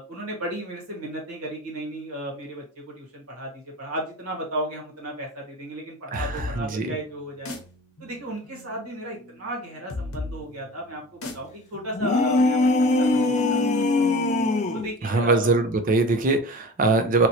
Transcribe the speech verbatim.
उन्होंने बड़ी मेरे से मिन्नतें करी कि नहीं-नहीं अ, मेरे बच्चे को ट्यूशन पढ़ा दीजिए, पढ़ा आप जितना बताओगे हम उतना पैसा दे देंगे, लेकिन पढ़ा दो, पढ़ा दो, जी। चाहे जो हो जाए। तो देखिए उनके साथ भी मेरा इतना गहरा संबंध हो गया था, मैं आपको बताऊँ एक छोटा-सा अ, मैं आपको किस्सा ज़रूर बताना चाहूँगा। तो देखिए हाँ, बस अ ज़रूर बताइए देखिए अ, जब